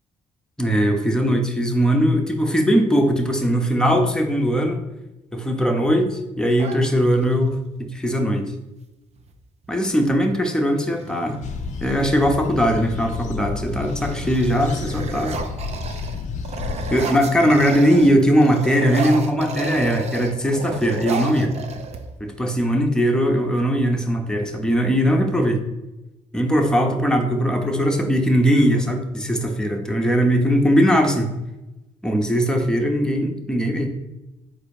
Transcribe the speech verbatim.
É, eu fiz à noite, fiz um ano, tipo, eu fiz bem pouco, tipo assim, no final do segundo ano eu fui pra noite, e aí o terceiro ano eu fiz à noite. Mas assim, também no terceiro ano você já tá, é, chegou à faculdade, né? Final da faculdade, você tá de saco cheio já, você só tá. Eu, na- cara, na verdade eu nem ia, eu tinha uma matéria, eu nem lembro qual matéria era, que era de sexta-feira, e eu não ia. Eu, tipo assim, o ano inteiro eu, eu não ia nessa matéria, sabia? E não e não reprovei. Nem por falta, por nada, porque a professora sabia que ninguém ia, sabe? De sexta-feira. Então já era meio que um combinado, assim. Bom, de sexta-feira ninguém, ninguém vem.